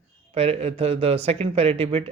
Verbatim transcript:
par- the, the second parity bit